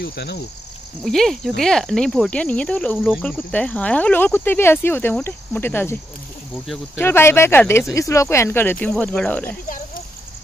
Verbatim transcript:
होता है ना वो, ये जो गया नहीं भोटिया नहीं है तो लोकल कुत्ता है। हाँ यहाँ लोकल कुत्ते भी ऐसे ही होते हैं, मोटे मोटे ताजे। भोटिया कुत्ते। चलो बाय बाय कर दे, इस व्लॉग को एंड कर देती हूँ, बहुत बड़ा हो रहा है।